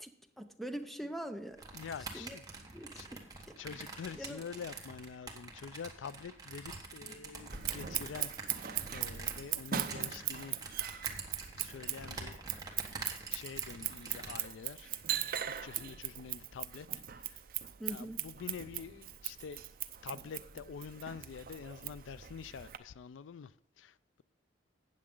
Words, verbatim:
tik at. Böyle bir şey var mı ya? Ya işte, çocuklar için ya, öyle yapman lazım. Çocuğa tablet verip e, getiren e, ve onun geliştiğini söyleyen bir şeye döndü aileler. üç yaşında çocuğun elinde tablet. Ya, bu bir nevi işte tablette oyundan ziyade en azından dersini işaretlesin, anladın mı?